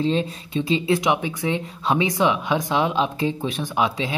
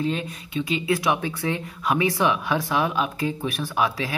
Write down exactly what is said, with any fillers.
क्योंकि इस टॉपिक से हमेशा हर साल आपके क्वेश्चंस आते हैं।